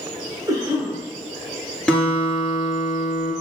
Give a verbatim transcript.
(no speech)